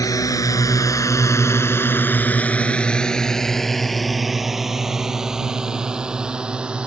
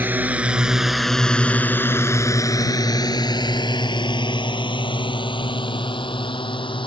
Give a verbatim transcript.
(no speech)